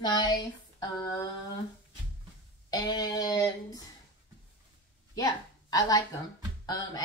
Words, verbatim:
nice. Uh, and yeah, I like them. Um,